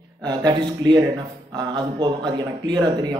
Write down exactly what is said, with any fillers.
That is clear enough. அது போதும், அது எனக்கு கிளியராக தெரியும்.